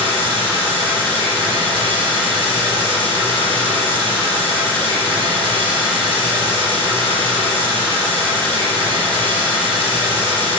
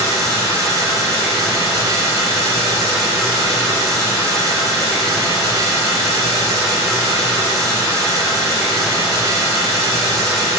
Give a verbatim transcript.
(no speech)